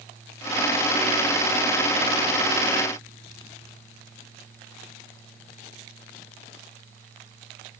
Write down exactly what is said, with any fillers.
(no speech)